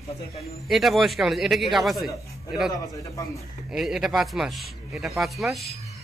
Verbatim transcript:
এটা বয়স কেমন? এটা কি গাব আছে? এটা এটা পাঁচ মাস, এটা পাঁচ মাস।